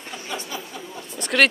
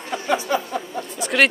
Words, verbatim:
Скажите,